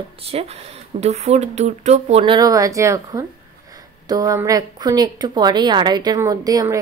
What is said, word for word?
হচ্ছে দুপুর দুটো পনেরো বাজে এখন। তো আমরা এক্ষুনি একটু পরেই আড়াইটার মধ্যেই আমরা